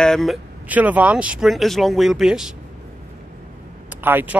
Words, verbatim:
Um, Chiller vans, Sprinters, long wheelbase. High top.